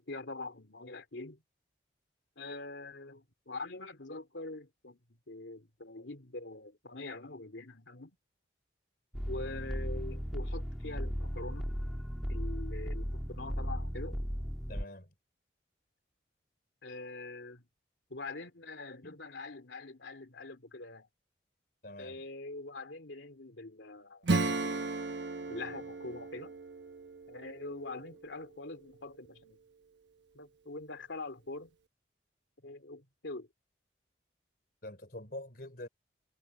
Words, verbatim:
فيها طبعا مية أكيد. أه وعلى ما أتذكر كنت بجيب صينية بقى وبدهنها سمنة و- وأحط فيها المكرونة اللي اللي حطيناها طبعا كده. تمام. أه وبعدين آه، بنبدأ نقلب نقلب نقلب نقلب وكده يعني. تمام. أه وبعدين بننزل بال- باللحمة المفرومة وكده. أه وبعدين في الآخر خالص بنحط البشاميل بس وندخلها على الفرن. أه وبتستوي. ده انت طباخ جدا.